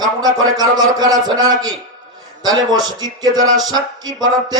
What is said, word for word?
কামনা করে কারো দরকার আছে নাকি? তাহলে মসজিদকে যারা সাক্ষী বানাতে